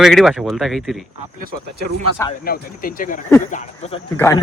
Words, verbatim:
वेगळी भाषा बोलता काहीतरी. आपल्या स्वतःच्या रूम साड्या नव्हत्या त्यांच्या घराकडे झाड